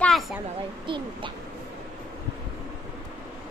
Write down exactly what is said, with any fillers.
Taza, ma tinta.